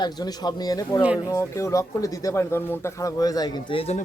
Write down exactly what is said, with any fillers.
একজনই সব নিয়ে এনে পরে অন্য কেউ লক করলে দিতে পারেন, তখন মনটা খারাপ হয়ে যায়। কিন্তু এই জন্য